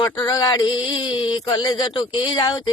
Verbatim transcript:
Motor गाड़ी college टुकी जाऊँ।